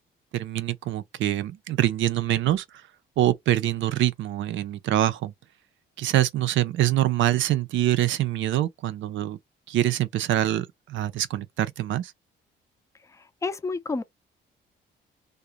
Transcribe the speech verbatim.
termine como que rindiendo menos o perdiendo ritmo en mi trabajo. Quizás, no sé, ¿es normal sentir ese miedo cuando quieres empezar al a desconectarte más? Es muy común